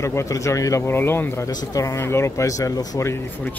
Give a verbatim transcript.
quattro giorni di lavoro a Londra, adesso tornano nel loro paesello fuori, fuori